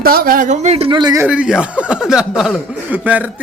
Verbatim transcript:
വേഗം വീട്ടിനുള്ളിൽ കയറിയിരിക്കാം രണ്ടാളും നേരത്തെ